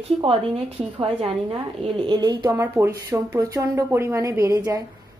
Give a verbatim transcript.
দেখি কদিনে ঠিক হয় জানি না। এলেই তো আমার পরিশ্রম প্রচণ্ড পরিমাণে বেড়ে যায়।